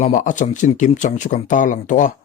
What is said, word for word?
lama achang chin kim chang chu kan ta lang to a